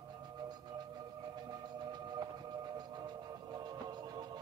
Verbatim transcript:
(no speech)